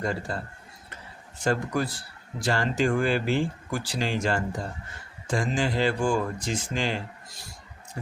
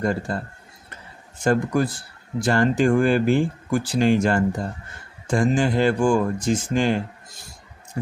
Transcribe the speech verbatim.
करता, सब कुछ जानते हुए भी कुछ नहीं जानता। धन्य है वो जिसने